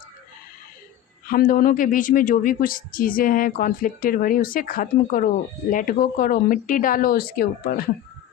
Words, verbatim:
हम दोनों के बीच में जो भी कुछ चीज़ें हैं कॉन्फ्लिक्टेड भरी, उससे ख़त्म करो, लेट गो करो, मिट्टी डालो उसके ऊपर।